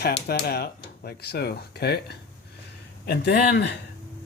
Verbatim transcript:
tap that out like so, okay? And then